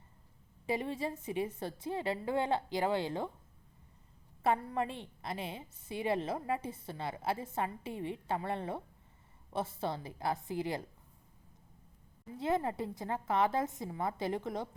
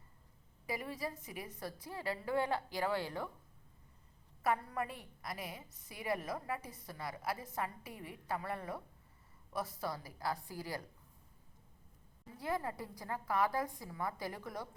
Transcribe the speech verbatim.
Television series వచ్చి రెండు వేల ఇరవైలో కన్మణి అనే సీరియల్లో నటిస్తున్నారు. అది సన్ టీవీ తమిళంలో వస్తోంది ఆ సీరియల్. సంజయ్ నటించిన కాదల్ సినిమా తెలుగులో